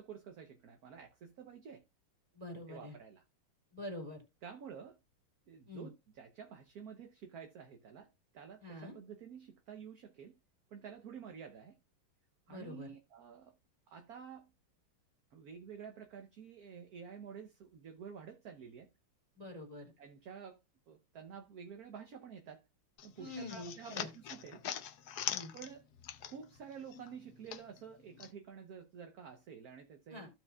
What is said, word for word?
Course कसा शिकणार? मला ऍक्सेस तर पाहिजे ते बरोबर आहे. वापरायला. बरोबर. त्यामुळं जो हं. ज्याच्या भाषेमध्ये शिकायचं आहे त्याला, त्याला तशा हां. पद्धतीने शिकता येऊ शकेल. पण त्याला थोडी मर्यादा आहे. बरोबर. आणि अ, आता वेगवेगळ्या प्रकारची ए एआय मॉडेल्स जगभर वाढत चाललेली आहेत. बरोबर. त्यांच्या अ, त्यांना वेगवेगळ्या भाषा पण येतात. पण पुढच्या हं, काळामध्ये हा हं. प्रश्न सुटेल. हं. पण खूप साऱ्या लोकांनी शिकलेलं असं एका ठिकाणी जर जर का असेल आणि त्याचे हां.